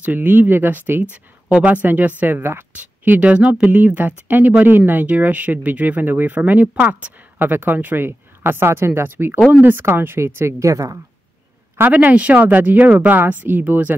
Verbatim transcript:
to leave Lagos State, Obasanjo said that he does not believe that anybody in Nigeria should be driven away from any part of a country, asserting that we own this country together. Having ensured that the Yorubas, Igbos, and